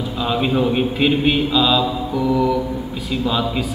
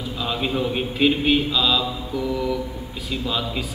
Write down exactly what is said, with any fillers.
आ भी होगी, फिर भी आपको किसी बात की